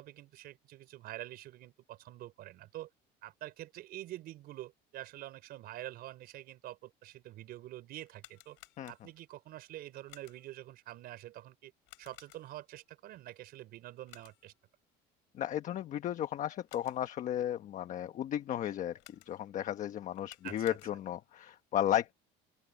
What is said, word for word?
তবে কিন্তু সে কিছু, কিছু ভাইরাল ইস্যু কে কিন্তু পছন্দও করে না। তো আপনার ক্ষেত্রে এই যে দিকগুলো যে আসলে অনেক সময় ভাইরাল হওয়ার নেশায় কিন্তু অপ্রত্যাশিত ভিডিওগুলো দিয়ে থাকে। তো হুম, আপনি হুম। কি কখনো আসলে এই ধরনের ভিডিও যখন সামনে আসে তখন কি সচেতন হওয়ার চেষ্টা করেন নাকি আসলে বিনোদন নেওয়ার চেষ্টা করেন? না, এই ধরনের ভিডিও যখন আসে তখন আসলে মানে উদ্বিগ্ন হয়ে যায় আরকি। যখন দেখা যায় যে মানুষ ভিউ আচ্ছা, এর আচ্ছা। জন্য বা লাইক